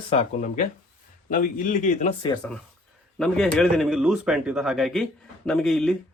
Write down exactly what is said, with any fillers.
ಸಾಕು ನಮಗೆ. ನಾವು ಇಲ್ಲಿಗೆ ಇದನ್ನು ಸೇರಿಸೋಣ. ನಮಗೆ ಹೇಳಿದೆ ನಿಮಗೆ ಲೂಸ್ ಪ್ಯಾಂಟ್ ಇದೆ, ಹಾಗಾಗಿ ನಮಗೆ ಇಲ್ಲಿ